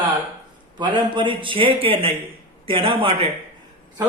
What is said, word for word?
પારંપરિક છે કે નહીં તેના માટે